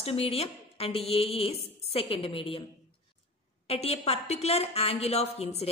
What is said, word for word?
medium and A is second medium. At a particular angle of incidence,